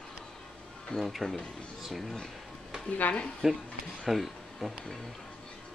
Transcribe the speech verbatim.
No, I'm trying to zoom in. You got it? Yep. How do you... Oh, yeah.